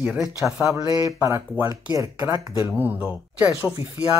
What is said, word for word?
irrechazable para cualquier crack del mundo. Ya es oficial